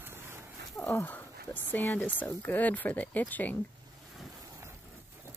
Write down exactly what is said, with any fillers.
Oh, the sand is so good for the itching.